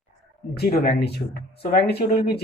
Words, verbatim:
zero magnitude. So magnitude will be